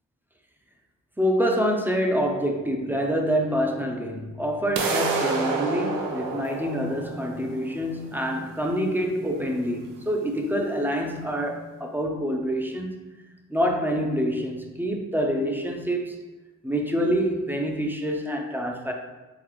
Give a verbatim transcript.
Focus on shared objective rather than personal gain. Offer help genuinely, recognizing others' contributions and communicate openly. So ethical alliances are about collaborations, not manipulations. Keep the relationships mutually beneficial and transparent.